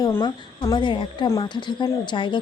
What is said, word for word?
মা আমাদের একটা মাথা ঠেকানোর জায়গা